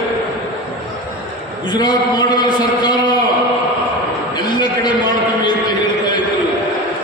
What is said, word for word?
ಗುಜರಾತ್ ಮಾಡಲ್ ಸರ್ಕಾರ ಎಲ್ಲ ಕಡೆ ಮಾಡ್ತೀವಿ ಅಂತ ಹೇಳ್ತಾ ಇದ್ರು.